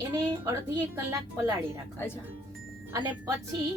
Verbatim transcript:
એને અડધી એક કલાક પલાળી રાખવા. અને પછી